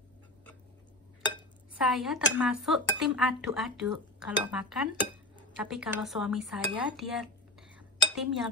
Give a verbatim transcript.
Saya termasuk tim aduk-aduk kalau makan, tapi kalau suami saya dia tim yang